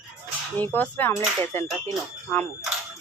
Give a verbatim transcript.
నీకోసమే ఆమ్లెట్ వేసాను రా, తిను. ఆము